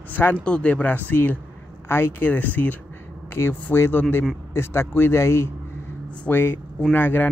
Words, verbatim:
Santos de Brasil, hay que decir que fue donde destacó, y de ahí fue una gran